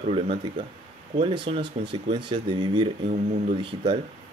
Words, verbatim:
problemática. ¿Cuáles son las consecuencias de vivir en un mundo digital?